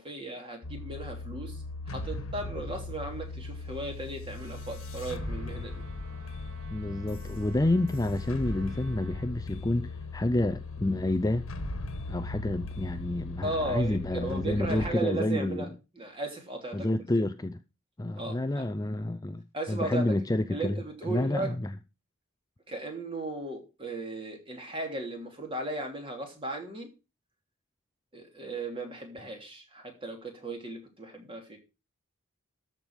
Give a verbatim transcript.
هي هتجيب منها فلوس، هتضطر غصب عنك تشوف هواية تانية تعملها في وقت فراغك من المهنة دي. بالظبط، وده يمكن علشان الإنسان ما بيحبش يكون حاجة مأيداه أو حاجة يعني عايز اه يبقى هو زي ما بيكره تقول الحاجة اللي كده لازم زي ال... يعملها. لا، آسف قطعتك زي بس. الطير كده. آه لا اه لا لا أنا أنا آسف بحب قطعتك. نتشارك اللي انت الكلام. لا بتقوله لا ده بح- كأنه آه، الحاجة اللي المفروض عليا أعملها غصب عني، آه، ما بحبهاش حتى لو كانت هوايتي اللي كنت بحبها فيه.